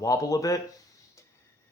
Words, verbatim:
wobble a bit.